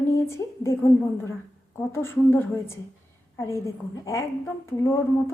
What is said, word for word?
নিয়েছি। দেখুন বন্ধুরা কত সুন্দর হয়েছে, আর এই দেখুন একদম তুলোর মতো